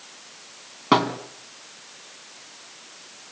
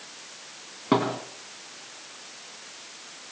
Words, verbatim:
(no speech)